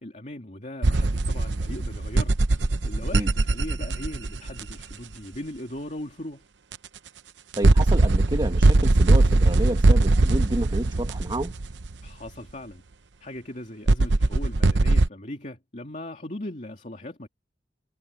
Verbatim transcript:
الامان، وده طبعا لا يقدر يغيرها. اللوائح الداخليه بقى هي اللي بتحدد الحدود دي بين الاداره والفروع. طيب حصل قبل كده مشاكل في دول فيدراليه بسبب الحدود دي ما كانتش واضحه معاهم؟ حصل فعلا حاجه كده زي ازمه الحقوق المدنيه في امريكا لما حدود الصلاحيات ما